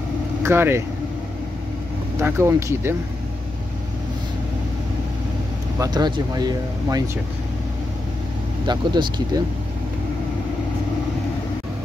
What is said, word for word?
care, dacă o închidem, va trage mai, mai încet. Dacă o deschidem,